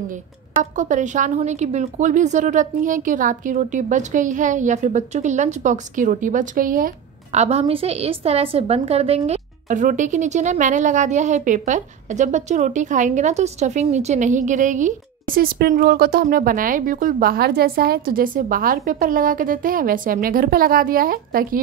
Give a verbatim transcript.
आपको परेशान होने की बिल्कुल भी ज़रूरत नहीं है कि रात की रोटी बच गई है या फिर बच्चों के लंच बॉक्स की रोटी बच गई है। अब हम इसे इस तरह से बंद कर देंगे। रोटी के नीचे ना मैंने लगा दिया है पेपर। जब बच्चे रोटी खाएंगे ना तो स्टफिंग नीचे नहीं गिरेगी। इस स्प्रिंग रोल को तो हमने बनाया बिल्कुल बाहर जैसा है, तो जैसे बाहर पेपर लगा के देते हैं वैसे हमने घर पे लगा दिया है ताकि